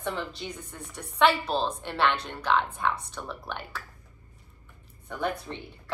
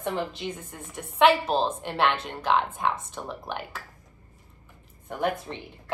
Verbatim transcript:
some of Jesus's disciples imagined God's house to look like. So let's read.